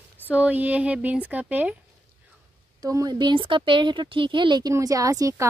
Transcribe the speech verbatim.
सो ये है बीन्स का पेड़। तो बीन्स का पेड़ है तो ठीक है, लेकिन मुझे आज ये